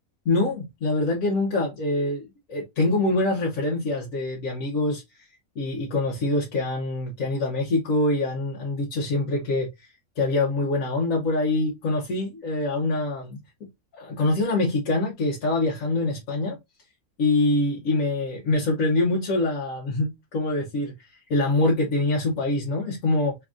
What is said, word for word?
No, la verdad que nunca. Eh, eh, tengo muy buenas referencias de, de amigos y, y conocidos que han, que han ido a México y han, han dicho siempre que, que había muy buena onda por ahí. Conocí eh, a una, conocí a una mexicana que estaba viajando en España y, y me, me sorprendió mucho la, ¿cómo decir? El amor que tenía a su país, ¿no? Es como